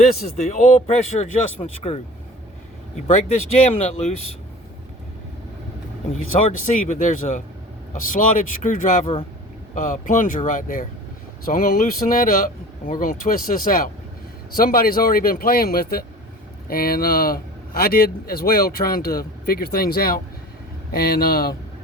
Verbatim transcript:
This is the oil pressure adjustment screw. You break this jam nut loose, and it's hard to see, but there's a, a slotted screwdriver uh, plunger right there. So I'm going to loosen that up, and we're going to twist this out. Somebody's already been playing with it, and uh, I did as well, trying to figure things out. And uh,